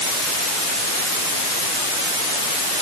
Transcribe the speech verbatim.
(no speech)